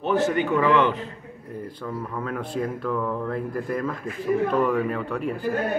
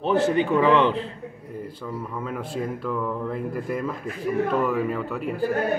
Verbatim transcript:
once discos grabados, eh, son más o menos ciento veinte temas que son todos de mi autoría. ¿Sí?